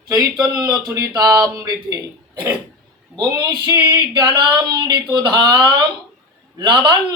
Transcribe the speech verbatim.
Chaitanya চরিতামৃতে Banshi জ্ঞানামৃত Dham লাবান